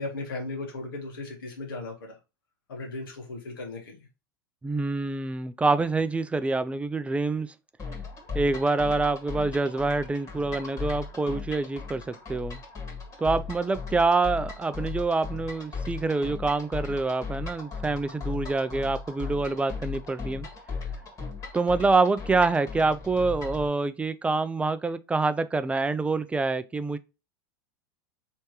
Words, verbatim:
या अपनी फैमिली को छोड़ के दूसरी सिटीज़ में जाना पड़ा, अपने ड्रीम्स को फुलफ़िल करने के लिए। हुँ, काफ़ी सही चीज़ करी है आपने क्योंकि ड्रीम्स एक बार अगर आपके पास जज़्बा है ड्रीम्स पूरा करने तो आप कोई भी चीज़ अचीव कर सकते हो। तो आप मतलब क्या अपने जो आपने सीख रहे हो, जो काम कर रहे हो आप, है ना? फैमिली से दूर जाके आपको वीडियो कॉल बात करनी पड़ रही है। तो मतलब आपका क्या है कि आपको अ, ये काम वहाँ का कहाँ तक करना है? एंड गोल क्या है कि मुझ